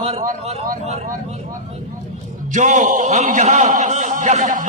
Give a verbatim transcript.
जो हम यहाँ